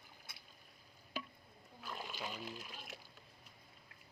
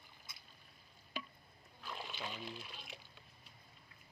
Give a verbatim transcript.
Sorry.